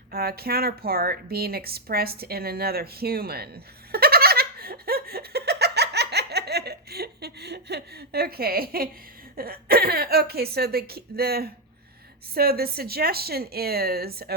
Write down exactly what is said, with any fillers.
uh, counterpart being expressed in another human. Okay. Okay, so the the so the suggestion is